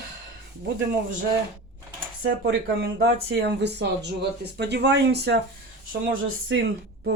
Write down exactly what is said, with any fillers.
будемо вже все по рекомендаціям висаджувати. Сподіваємося, що може з цим